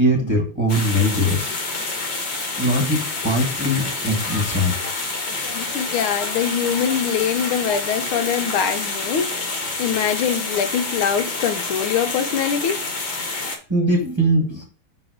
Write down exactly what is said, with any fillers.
create their own narrative, logic quietly exercised. Yeah, the human blamed the weather for their bad mood. Imagine letting clouds control your personality. The films